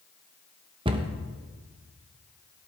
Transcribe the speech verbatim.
(no speech)